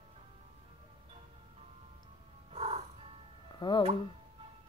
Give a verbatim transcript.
Oh.